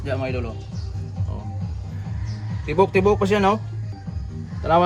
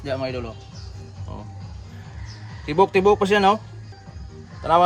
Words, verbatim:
Diyan mga idol. Oh. Tibok-tibok pa siya, no?